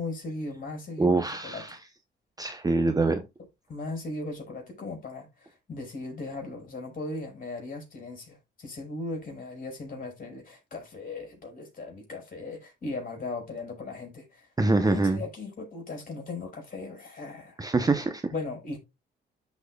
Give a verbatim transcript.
muy seguido, más seguido que chocolate. Uf, sí, yo también. Más seguido que chocolate como para decidir dejarlo. O sea, no podría, me daría abstinencia. Sí, seguro de que me daría síndrome de abstinencia. Café, ¿dónde está mi café? Y amargado peleando con la gente. Estoy aquí, hijo de puta, es que no tengo café. Bueno, y